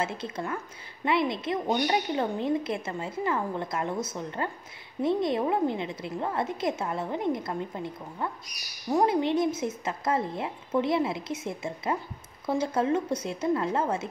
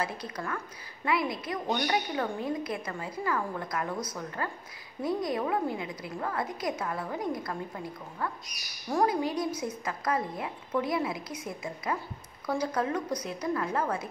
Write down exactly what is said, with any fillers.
வதக்கிக்கலாம். நான் இன்றைக்கி ஒன்றரை கிலோ மீனுக்கு ஏற்ற மாதிரி நான் உங்களுக்கு அளவு சொல்கிறேன். நீங்கள் எவ்வளோ மீன் எடுக்கிறீங்களோ அதுக்கேற்ற அளவு நீங்கள் கம்மி பண்ணிக்கோங்க. மூணு மீடியம் சைஸ் தக்காளியை பொடியாக நறுக்கி சேர்த்துருக்கேன். கொஞ்சம் கல்லுப்பு சேர்த்து நல்லா வதக்கி